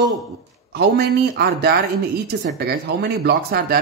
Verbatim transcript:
So how many are there in each set, guys? How many blocks are there